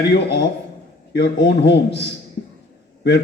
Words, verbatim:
Of your own homes.